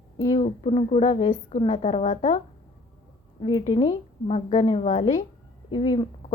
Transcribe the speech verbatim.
ఈ ఉప్పును కూడా వేసుకున్న తర్వాత వీటిని మగ్గనివ్వాలి. ఇవి